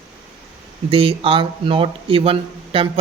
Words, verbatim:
They are not even temporary.